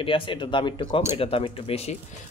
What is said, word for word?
এটি আছে, এটার দাম একটু কম, এটার দাম একটু বেশি।